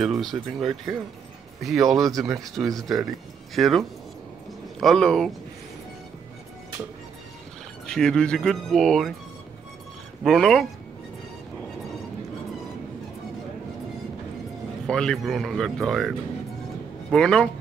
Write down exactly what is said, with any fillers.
Sheru is sitting right here. He always next to his daddy. Sheru? Hello. Sheru is a good boy. Bruno? Finally Bruno got tired. Bruno?